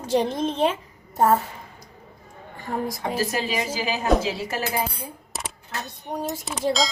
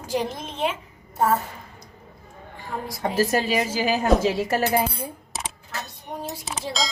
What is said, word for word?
Jelly लिए तो आप हम इसको अब दूसरा लेयर जो है हम जेली का लगाएंगे। आप स्पून यूज़ कीजिएगा।